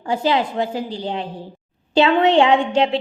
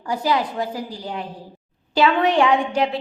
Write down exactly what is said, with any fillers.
असे आश्वासन दिले आहे. त्यामुळे या विद्यापीठ